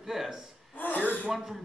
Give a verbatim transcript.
this. Here's one from